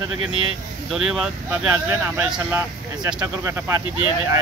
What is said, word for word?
নিয়ে দলীয়ভাবে আসবেন, আমরা ইনশাল্লাহ চেষ্টা করবো একটা পার্টি দিয়ে